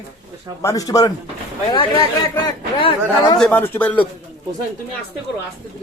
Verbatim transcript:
মানুষটি পারেন মানুষটি পারে লোক তুমি আস্তে করো আস্তে